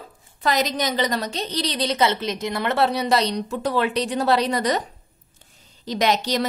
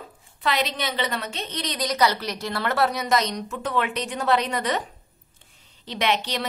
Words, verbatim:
Firing angle നമുക്ക് ഈ രീതിയിൽ കാൽക്കുലേറ്റ് ചെയ്യാം. നമ്മൾ പറഞ്ഞു എന്താ ഇൻപുട്ട് വോൾട്ടേജ് എന്ന് പറയുന്നത് ഈ ബാക്ക് ഇ എം